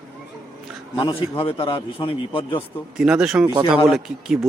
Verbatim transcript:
মানসিকভাবে তারা ভীষণই বিপর্যস্ত। তিনাদের সঙ্গে কথা বলে কি কি